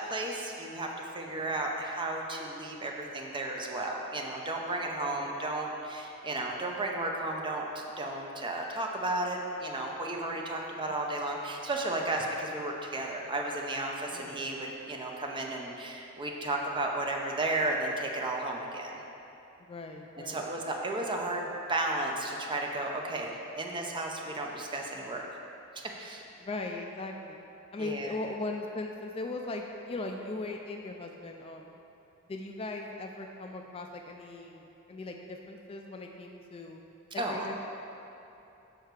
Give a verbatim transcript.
place, you have to figure out how to leave everything there as well. You know, don't bring it home. Don't, you know, don't bring work home. Don't, don't uh, talk about it. You know, what you've already talked about all day long. Especially like us because we work together. I was in the office and he would, you know, come in and we'd talk about whatever there and then take it all home again. Right, And so right. it was a, it was a hard balance to try to go, okay, in this house we don't discuss any work. Right, exactly. I mean, Yeah. w- when since, since it was like you know you and and your husband, um, did you guys ever come across like any any like differences when it came to like Oh, your